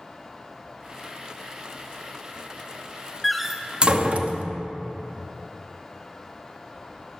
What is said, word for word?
(no speech)